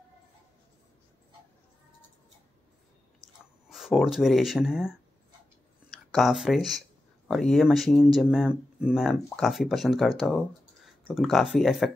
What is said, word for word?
fourth variation है काफ race, और ये मशीन जब मैं मैं काफ़ी पसंद करता हूँ क्योंकि काफ़ी इफेक्टिव